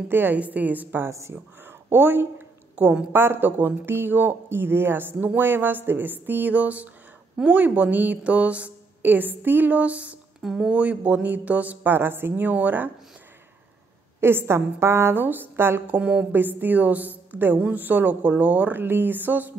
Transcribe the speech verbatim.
a este espacio. Hoy comparto contigo ideas nuevas de vestidos muy bonitos, estilos muy bonitos para señora, estampados, tal como vestidos de un solo color, lisos,